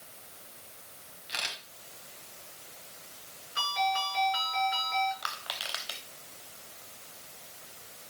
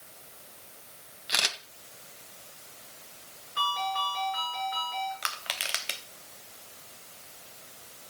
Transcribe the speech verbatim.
(no speech)